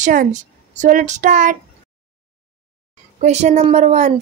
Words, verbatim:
questions. So let's start. Question number one.